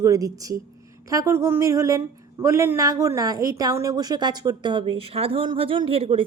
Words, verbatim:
করে দিচ্ছি। ঠাকুর গম্ভীর হলেন, বললেন, না গো না, এই টাউনে বসে কাজ করতে হবে, সাধন ভজন ঢের করেছি।